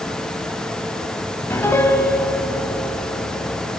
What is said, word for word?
(no speech)